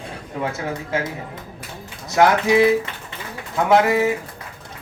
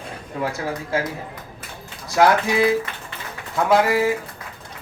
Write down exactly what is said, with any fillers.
निर्वाचन अधिकारी हैं। साथ ही हमारे